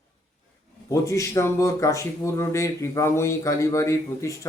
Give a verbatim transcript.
পঁচিশ নম্বর কাশীপুর রোডের কৃপাময়ী কালীবাড়ির প্রতিষ্ঠা